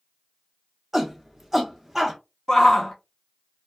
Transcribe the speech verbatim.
Fuck!